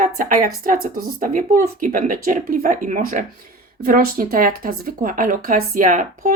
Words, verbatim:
stracę, a jak stracę, to zostawię bólówki, będę cierpliwa i może wyrośnie tak jak ta zwykła alokasia po